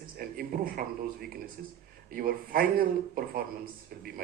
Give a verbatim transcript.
and improve from those weaknesses, your final performance will be much